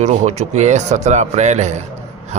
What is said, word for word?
शुरू हो चुकी है। सत्रह अप्रैल है।